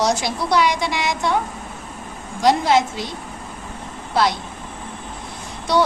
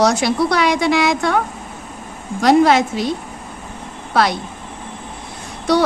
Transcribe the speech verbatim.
और शंकु का आयतन आया था वन बाय थ्री पाई। तो